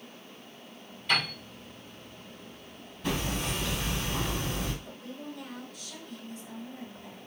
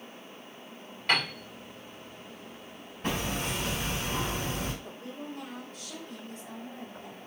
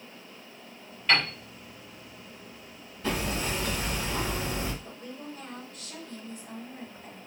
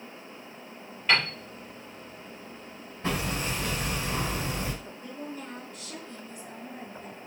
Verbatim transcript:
We will now show you his own work that